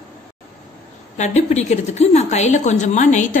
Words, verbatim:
லட்டு பிடிக்கிறதுக்கு நான் கையில கொஞ்சமா நெய்